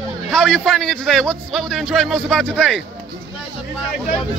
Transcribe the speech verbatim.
How are you finding it today? What's what would you enjoy most about today?